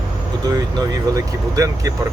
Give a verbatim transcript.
будують нові великі будинки, паркують.